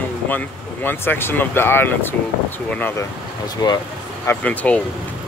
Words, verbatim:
one one section of the island to to another, is what I've been told.